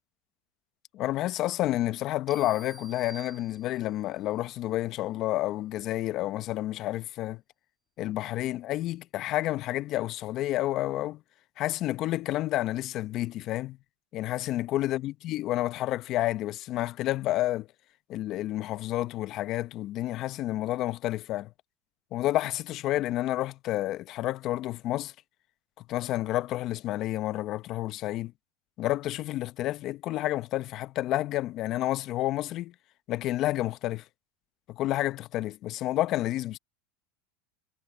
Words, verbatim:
انا بحس اصلا ان بصراحه الدول العربيه كلها، يعني انا بالنسبه لي لما لو رحت دبي ان شاء الله او الجزائر او مثلا مش عارف آه، البحرين، اي ك- حاجه من الحاجات دي او السعوديه او او او حاسس ان كل الكلام ده انا لسه في بيتي، فاهم؟ يعني حاسس ان كل ده بيتي وانا بتحرك فيه عادي، بس مع اختلاف بقى ال- المحافظات والحاجات والدنيا، حاسس ان الموضوع ده مختلف فعلا. الموضوع ده حسيته شويه لان انا رحت آه، اتحركت برضه في مصر. كنت مثلا جربت اروح الاسماعيليه مره، جربت اروح بورسعيد، جربت اشوف الاختلاف، لقيت كل حاجه مختلفه حتى اللهجه. يعني انا مصري وهو مصري لكن اللهجه مختلفه، فكل حاجه بتختلف، بس الموضوع كان لذيذ.